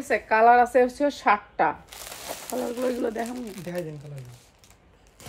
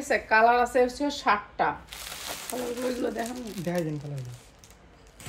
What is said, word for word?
আছে কালার আছে হচ্ছে ষাটটা কালারগুলো এগুলো দেখেন দেখাই দিন কালারগুলো